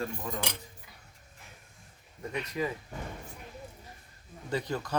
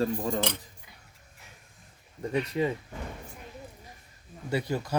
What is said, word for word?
भऽ रहल छै, देखै छियै, देखियौ।